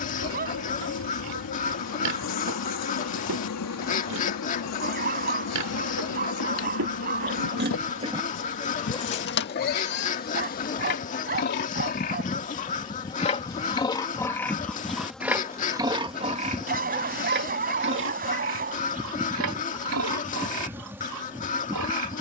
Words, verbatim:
(no speech)